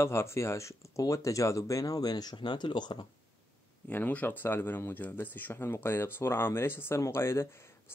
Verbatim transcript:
تظهر فيها قوة تجاذب بينها وبين الشحنات الأخرى. يعني مو شرط سالب ولا موجبة، بس الشحنة المقيدة بصورة عامة. ليش تصير مقيدة؟